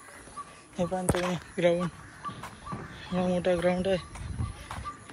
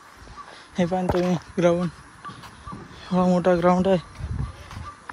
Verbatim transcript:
हे पण तुम्ही ग्राउंड हा मोठा ग्राउंड आहे.